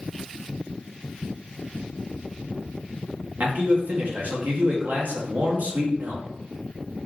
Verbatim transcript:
After you have finished, I shall give you a glass of warm, sweet milk.